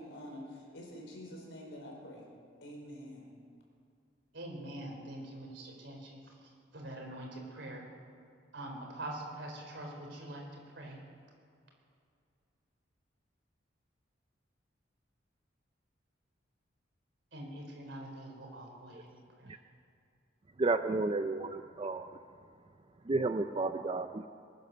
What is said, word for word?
Um, it's in Jesus' name that I pray. Amen. Amen. Thank you, Minister Tangi, for that anointed prayer. Um, Apostle Pastor Charles, would you like to pray? And if you're not available, I'll go ahead and pray. Good afternoon, everyone. Um, dear Heavenly Father God, we